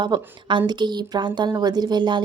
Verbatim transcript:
పాపం అందుకే ఈ ప్రాంతాలను వదిలి వెళ్ళాలి